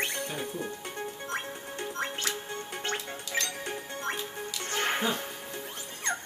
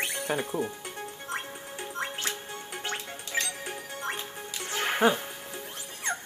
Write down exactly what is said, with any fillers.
Kind of cool. Huh.